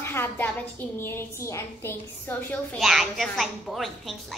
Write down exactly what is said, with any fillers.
have that much immunity and things, social things. Yeah, just like boring things like